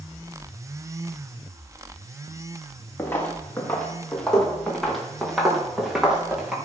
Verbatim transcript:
(no speech)